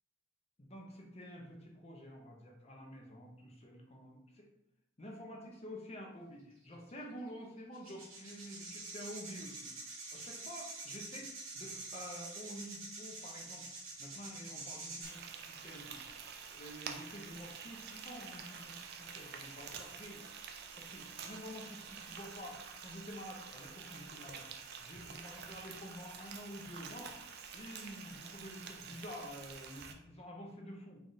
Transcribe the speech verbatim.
Donc, c'était un petit projet, on va dire, à la maison, tout seul. Quand... c'est- L'informatique, c'est aussi un hobby. Genre, c'est un boulot, c'est mon job, mais c'est c'est un hobby aussi. À chaque fois, j'essaie d'être euh, au niveau, par exemple, maintenant, on parle de système. Euh, J'essaie de voir tout ce qui change du système. On va regarder. Parce que même moi, je ne vois pas, quand j'étais malade, à l'époque où j'étais malade, j'ai j'ai pas regardé pendant un an ou deux ans, et je trouvais des choses bizarres, euh, ils ont avancé de fou.